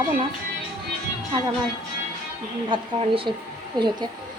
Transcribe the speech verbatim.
খাবো না, আজ আমার ভাত খাওয়া নিষেধ পুজোতে।